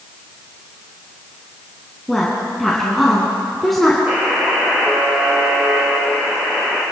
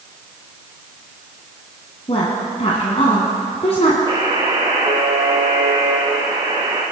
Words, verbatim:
Well, after all, there's not